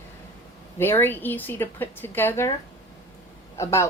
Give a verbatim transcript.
Very easy to put together. About